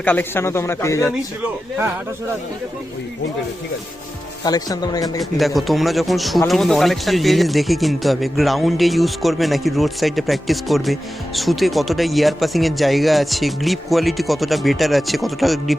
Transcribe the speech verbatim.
কালেকশনও তোমরা পেয়ে যাচ্ছ। হ্যাঁ আঠারোশো টাকা ওই ফোন পেতে, ঠিক আছে। কালেকশন তোমরা এখান থেকে দেখো। তোমরা যখন শুতে অনেক জিনিস দেখে কিনতে হবে, গ্রাউন্ডে ইউজ করবে নাকি রোড সাইডে প্র্যাকটিস করবে, শুতে কতটা ইয়ার পাসিংয়ের জায়গা আছে, গ্রিপ কোয়ালিটি কতটা বেটার আছে, কতটা গ্রিপ